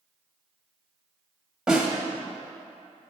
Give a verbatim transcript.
(no speech)